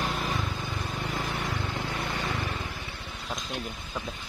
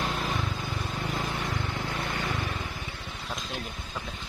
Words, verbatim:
Harusnya gini, stop deh.